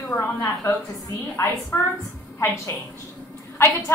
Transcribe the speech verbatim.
We were on that boat to see, icebergs had changed. I could tell